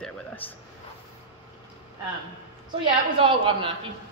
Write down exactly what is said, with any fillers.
there with us. Um, so yeah, it was all Wabanaki.